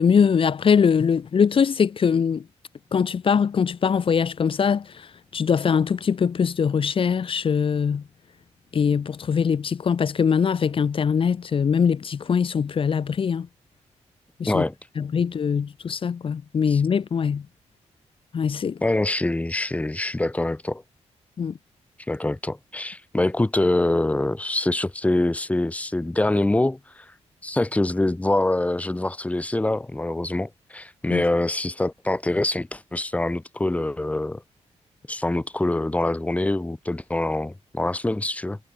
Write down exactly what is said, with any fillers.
mieux. Mais après, le, le, le truc, c'est que hum, quand tu pars, quand tu pars en voyage comme ça, tu dois faire un tout petit peu plus de recherche euh, et pour trouver les petits coins. Parce que maintenant, avec Internet, euh, même les petits coins, ils sont plus à l'abri, hein. Ils sont plus Ouais. à l'abri de, de tout ça, quoi. Mais, mais bon, ouais. Ouais, c'est... Ouais, non, je suis, je suis, je suis d'accord avec toi. hum. Je suis d'accord avec toi. Bah écoute, euh, c'est sur ces, ces, ces derniers mots que je vais devoir, euh, je vais devoir te laisser là, malheureusement. Mais Ok. euh, si ça t'intéresse, on peut se faire un autre call, euh, se faire un autre call euh, dans la journée ou peut-être dans la, dans la semaine si tu veux.